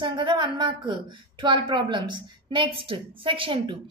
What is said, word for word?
కదా one mark twelve problems. Next section two